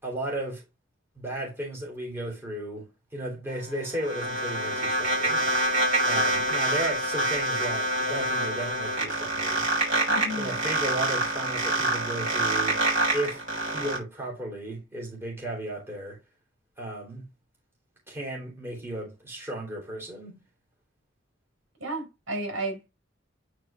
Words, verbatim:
a lot of bad things that we go through, you know, they they say what doesn't kill you makes you stronger. Um, now there are some things that definitely don't make you stronger. You know, I think a lot of traumas that people go through, if healed properly, is the big caveat there, um, can make you a stronger person. Yeah, I I